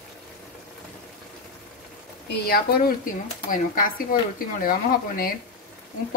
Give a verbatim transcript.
Y ya por último, bueno, casi por último, le vamos a poner un